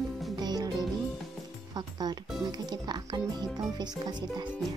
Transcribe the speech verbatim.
dial dari faktor, maka kita akan menghitung viskositasnya.